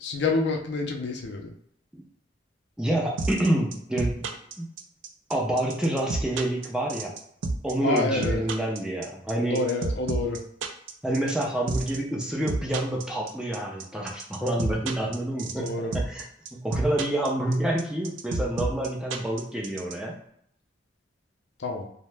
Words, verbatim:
Sünger Bob hakkında en çok neyi seviyordun? Ya abartı rastgelelik var ya, onun öncülerindendi ya. Hani, doğru, evet, o doğru. Hani mesela hamburgeri ısırıyor, bir anda patlıyor yani taraf falan, böyle, anladın mı? Doğru. O kadar iyi hamburger ki mesela normal bir tane balık geliyor oraya. Tamam.